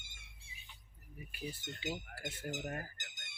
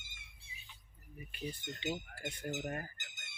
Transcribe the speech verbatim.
देखिए शूटिंग कैसे हो रहा है।